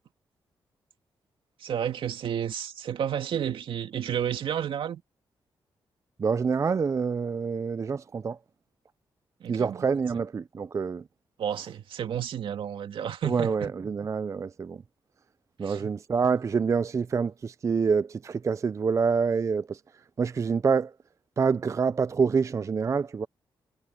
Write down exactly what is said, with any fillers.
C'est vrai que c'est c'est pas facile et puis et tu le réussis bien en général? Ben, en général, euh, les gens sont contents. Ok, Ils en bon, reprennent, il n'y en c'est a plus. Donc, euh, bon, c'est c'est bon signe alors on va dire. ouais, ouais, en général, ouais, c'est bon. Non, j'aime ça. Et puis, j'aime bien aussi faire tout ce qui est euh, petites fricassées de volaille. euh, parce que moi, je cuisine pas, pas gras, pas trop riche en général, tu vois.